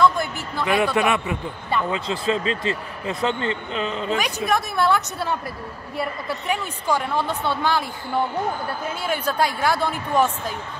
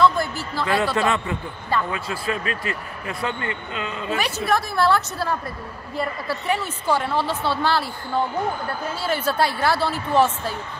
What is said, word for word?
Mnogo je bitno, eto to. Da napredu. Ovo će sve biti... U većim gradovima je lakše da napreduju, jer kad krenu iz korena, odnosno od malih nogu, da treniraju za taj grad, oni tu ostaju.